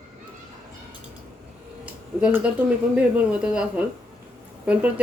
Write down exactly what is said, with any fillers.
जसं तर तुम्ही पण भेळ बनवतच असाल, पण प्रत्येक